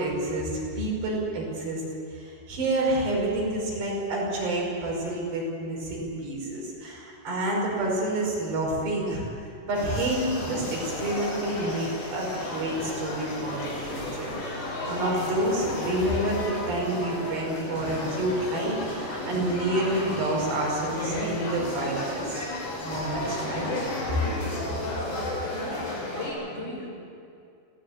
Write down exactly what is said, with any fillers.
exist, people exist. Here, everything is like a giant puzzle with missing pieces, and the puzzle is laughing. But hey, this experiment will make a great story for the future. One of those, remember the time we went for a cute hike and nearly lost ourselves in the wilderness? Moments, right?